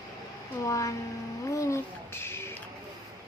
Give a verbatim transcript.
one minute.